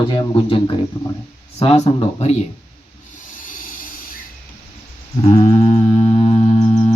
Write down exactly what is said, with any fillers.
જેમ ગુંજન કરે પ્રમાણે શ્વાસ ઊંડો ભરીએ.